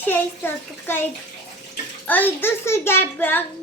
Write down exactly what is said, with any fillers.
şey istiyoruz. Öyle nasıl gelmiyor?